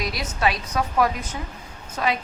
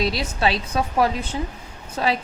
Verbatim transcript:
various types of pollution. So I